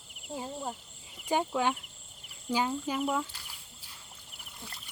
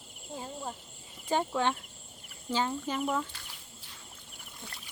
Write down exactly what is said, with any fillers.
ยังบ่จักว่ายังยังบ่